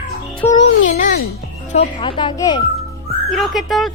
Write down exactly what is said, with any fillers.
초롱이는 저 바닥에 이렇게 떨어져